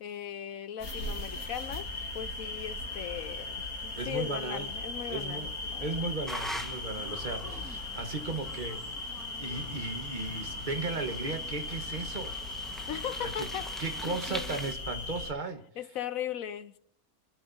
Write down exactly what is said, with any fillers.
eh, latinoamericana, pues sí, este... Es sí, muy es banal, banal, es muy es banal. Muy, es muy banal, es muy banal, o sea, así como que, y, y, y venga la alegría, ¿qué, qué es eso? ¿Qué, qué cosa tan espantosa hay? Está horrible.